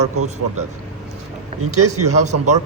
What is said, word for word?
barcodes for that. In case you have some barcodes